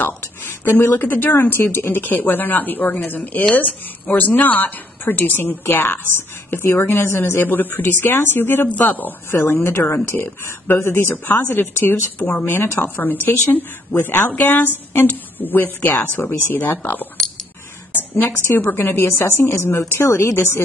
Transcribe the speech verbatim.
salt. Then we look at the Durham tube to indicate whether or not the organism is or is not producing gas. If the organism is able to produce gas, you'll get a bubble filling the Durham tube. Both of these are positive tubes for mannitol fermentation without gas and with gas where we see that bubble. Next tube we're going to be assessing is motility. This is